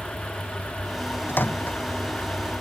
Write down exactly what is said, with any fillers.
(no speech)